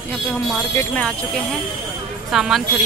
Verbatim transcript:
यहाँ पे हम मार्केट में आ चुके हैं सामान खरीद